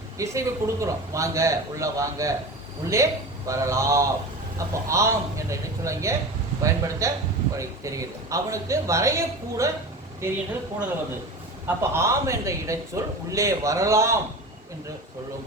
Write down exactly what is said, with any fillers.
இசைவு கொடுக்குறோம், வாங்க உள்ள வாங்க, உள்ளே வரலாம். அப்போ ஆம் என்ற இடைச்சொல் இங்கே பயன்படுத்த தெரிகிறது. அவனுக்கு வரைய கூட தெரிகின்றது, கூடல வருது. அப்போ ஆம் என்ற இடைச்சொல் உள்ளே வரலாம் என்று சொல்லும்